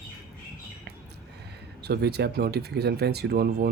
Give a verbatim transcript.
So which app notification, friends, you don't want